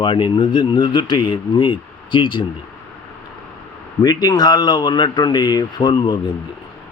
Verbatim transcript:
వాడిని నుదు నుదుటిని చీల్చింది. మీటింగ్ హాల్లో ఉన్నట్టుండి ఫోన్ మోగింది.